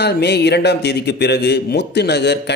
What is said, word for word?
மே இரண்டாம் தேதிக்கு பிறகு முத்து நகர்